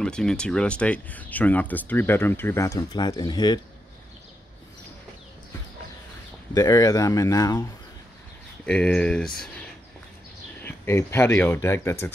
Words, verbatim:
with Unity Real Estate, showing off this three bedroom, three bathroom flat in Hood. The area that I'm in now is a patio deck that's